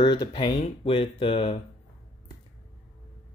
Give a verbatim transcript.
the paint with the